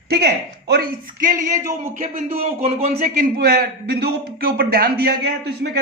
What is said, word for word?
ठीक है। और इसके लिए जो मुख्य बिंदु कौन कौन से किन बिंदुओं के ऊपर ध्यान दिया गया है, तो इसमें